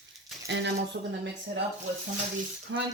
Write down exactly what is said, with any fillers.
And I'm also going to mix it up with some of these crunch